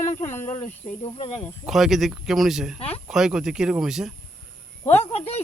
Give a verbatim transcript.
ক্ষয়ক্ষতি কেমন হয়েছে? ক্ষয়ক্ষতি কিরকম হয়েছে?